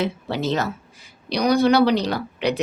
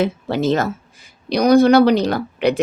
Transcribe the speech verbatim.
பண்ணிக்கலாம். இவங்க சொன்னால் பண்ணிக்கலாம் பிரச்சனை